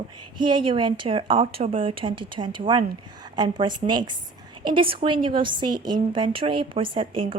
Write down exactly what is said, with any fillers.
Here you enter October twenty twenty-one and press next. In this screen, you will see inventory process included.